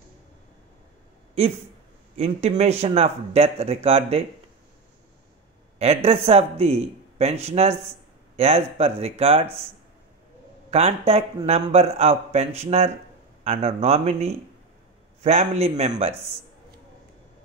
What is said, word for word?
If intimation of death recorded, address of the pensioners as per records, contact number of pensioner and nominee, family members.